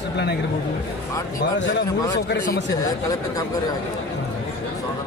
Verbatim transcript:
Plan ಆಗಿರಬಹುದು, ಬಹಳ ಜನ ಮೂಲಸೌಕರ್ಯ ಸಮಸ್ಯೆ ಇದೆ.